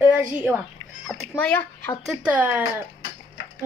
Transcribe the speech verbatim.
اجي اوعى حطيت ميه، حطيت